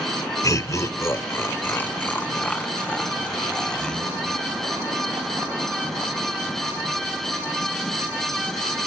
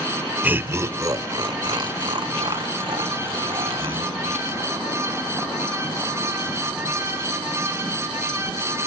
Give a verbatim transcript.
(no speech)